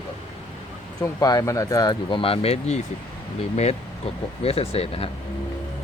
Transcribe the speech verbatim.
ช่วงปลายมันอาจจะอยู่ประมาณเมตรยี่สิบหรือเมตรกว่าเมตรเศษๆนะฮะ